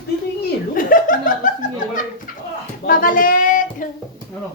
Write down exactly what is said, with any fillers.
Dito yung yelo. Babalik!